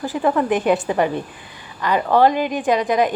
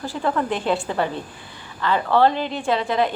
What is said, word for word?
খুশি তখন দেখে আসতে পারবি। আর অলরেডি যারা যারা